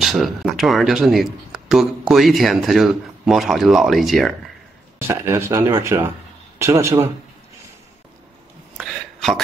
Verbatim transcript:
吃。那这玩意儿就是你多过一天，它就猫草就老了一截儿。骰子是让那边吃啊，吃吧吃吧。